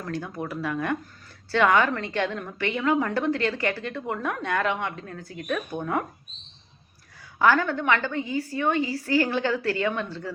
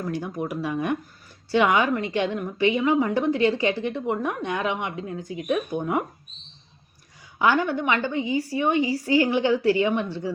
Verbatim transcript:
மணி தான் போட்டிருந்தாங்க. சரி ஆறு மணிக்கு அது நம்ம பெய்யம்னா மண்டபம் தெரியாது, கேட்டு கேட்டு போனால் நேரம் அப்படின்னு நினச்சிக்கிட்டு போனோம். ஆனால் வந்து மண்டபம் ஈஸியோ ஈஸி எங்களுக்கு அது தெரியாமல் இருந்திருக்கு.